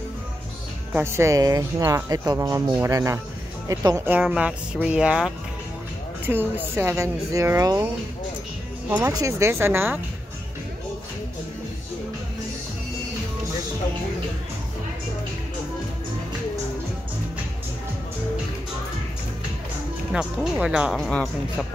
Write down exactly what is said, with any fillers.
Kasi nga, ito mga mura na. Itong Air Max React two seventy. How much is this, anak? Naku, wala ang aking sapatos.